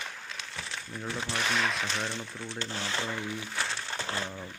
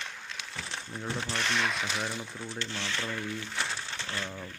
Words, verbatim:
നിങ്ങളുടെ ഭാഗത്തുനിന്ന് സഹകരണത്തിലൂടെ മാത്രമേ ഈ